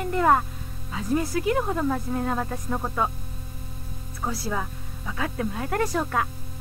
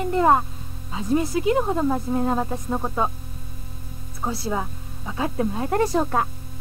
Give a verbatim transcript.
では真面目すぎるほど真面目な私のこと、少しは分かってもらえたでしょうか。